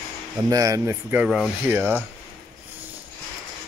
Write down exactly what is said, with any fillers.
And then if we go around here,